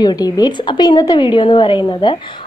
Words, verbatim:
Beauty beats. അപ്പോൾ ഇന്നത്തെ video എന്ന് പറയുന്നത്